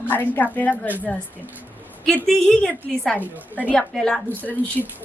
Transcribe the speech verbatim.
कारण की आपल्याला गरज असते. कितीही घेतली साडी तरी आपल्याला दुसऱ्या दिवशी